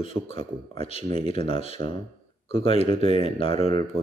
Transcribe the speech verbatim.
구속하고 아침에 일어나서 그가 이르되 나를